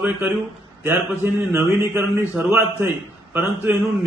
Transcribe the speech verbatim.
કર્યું, ત્યાર પછીની નવીનીકરણની શરૂઆત થઈ, પરંતુ એનું